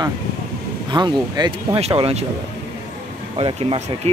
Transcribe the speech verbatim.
Rango, é tipo um restaurante, galera. Olha que massa aqui.